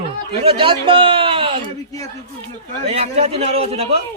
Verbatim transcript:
এটা জাজমান এই একটা দিন আরো আছে দেখো